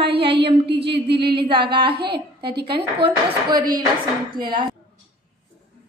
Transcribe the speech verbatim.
ह्या M T G दिलेली जागा आहे त्या ठिकाणी कोणतं स्क्वेअर येईल असं म्हटलेलं आहे।